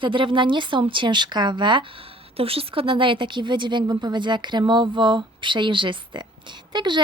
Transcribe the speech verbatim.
te drewna nie są ciężkawe. To wszystko nadaje taki wydźwięk, bym powiedziała, kremowo przejrzysty. Także